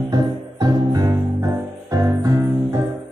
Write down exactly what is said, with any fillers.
(no speech)